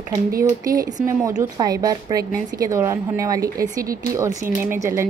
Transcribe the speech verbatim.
ठंडी होती है। इसमें मौजूद फाइबर प्रेगनेंसी के दौरान होने वाली एसिडिटी और सीने में जलन